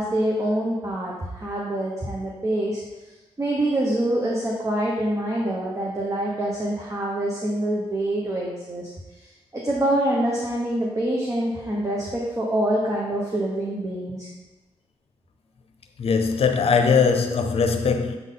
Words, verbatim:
their own path, habits, and the pace. Maybe the zoo is a quiet reminder that the life doesn't have a single way to exist. It's about understanding the patient and respect for all kind of living beings. Yes, that ideas of respect